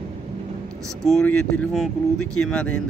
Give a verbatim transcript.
Skoriga telefon qiluvdi, kelmadi endi.